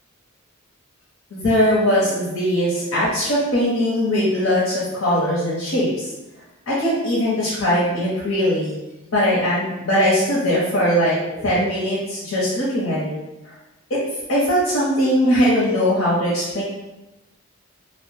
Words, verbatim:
There was this abstract painting with lots of colors and shapes. I can't even describe it really, but I am but I stood there for like ten minutes just looking at it. It I felt something I don't know how to explain.